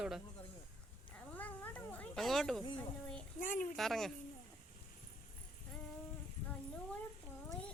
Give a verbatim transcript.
അങ്ങോട്ട് കറങ്ങ